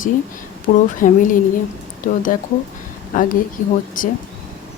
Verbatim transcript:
পুরো ফ্যামিলি নিয়ে। তো দেখো আগে কি হচ্ছে।